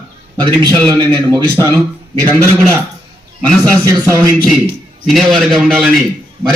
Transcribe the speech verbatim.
పది నిమిషాల్లోనే నేను ముగిస్తాను. మీరందరూ కూడా మనసా శిరస వహించి తినేవారిగా ఉండాలని